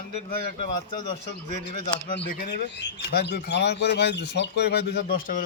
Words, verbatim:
hundred ভাই একটা বাচ্চা দর্শক যে নেবে আপনার দেখে নেবে ভাই, খামার করে ভাই শখ করে ভাই দুশো দশ টাকা